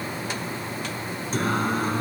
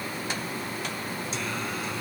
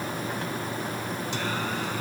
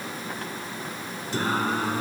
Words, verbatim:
(no speech)